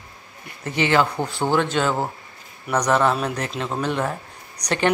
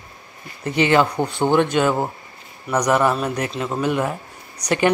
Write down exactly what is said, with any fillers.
देखिए क्या खूबसूरत जो है वो नज़ारा हमें देखने को मिल रहा है। सेकेंड